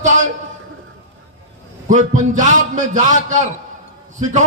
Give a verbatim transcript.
कोई पंजाब में जाकर सिखों